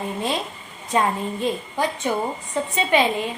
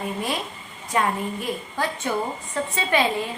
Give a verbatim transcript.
बारे में जानेंगे। बच्चों, सबसे पहले